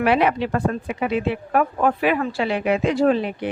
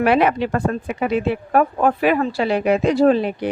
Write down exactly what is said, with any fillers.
मैंने अपनी पसंद से खरीदी एक कप और फिर हम चले गए थे झूलने के